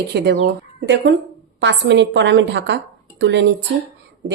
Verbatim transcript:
রেখে দেব। দেখুন পাঁচ মিনিট পর আমি ঢাকা তুলে নিচ্ছি।